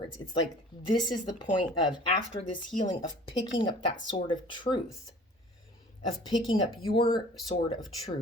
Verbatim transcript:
It's like, this is the point of, after this healing, of picking up that sword of truth, of picking up your sword of truth.